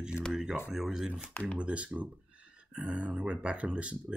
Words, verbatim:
You really got me. I was in, in with this group, and I went back and listened to